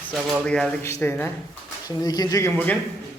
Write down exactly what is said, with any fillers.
Sabahlı geldik işte yine. Şimdi ikinci gün bugün.